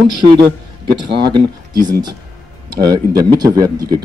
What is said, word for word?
Schilde getragen, die sind äh, in der Mitte werden die